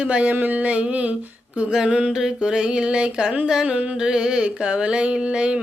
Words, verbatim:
பயமில்லை, குகனொன்று குறையில்லை, கந்தனொன்று கவலை இல்லை.